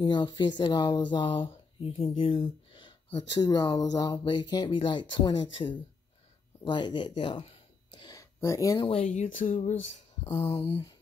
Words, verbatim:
you know, fifty dollars off. You can do a two dollars off, but it can't be like twenty-two like that there. But anyway, YouTubers, um,